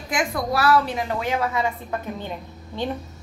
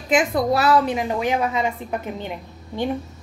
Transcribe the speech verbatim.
Queso, wow, miren, lo voy a bajar así para que miren. Miren,